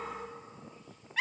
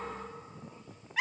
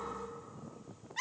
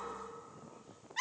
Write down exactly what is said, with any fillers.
(no speech)